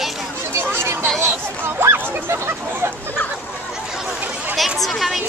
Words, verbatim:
Thanks for coming